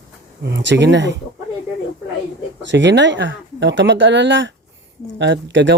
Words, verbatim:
Sige na. Sige na. Ah, huwag ka mag-alala. At gagawin